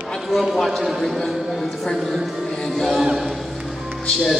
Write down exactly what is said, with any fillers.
I grew up watching Aretha with a friend group, and um, she has